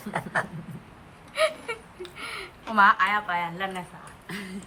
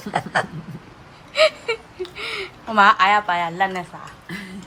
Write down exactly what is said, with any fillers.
ဟိုမှာအားရပါရလက်နဲ့စား